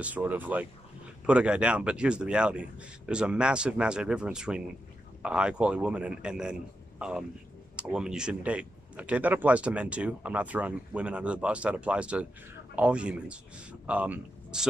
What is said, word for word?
sort of like put a guy down, but here's the reality. There's a massive, massive difference between a high-quality woman and, and then um, a woman you shouldn't date. Okay, that applies to men too. I'm not throwing women under the bus. That applies to all humans. Um, so